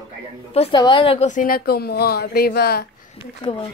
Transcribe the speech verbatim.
Pasaba a la cocina como arriba, como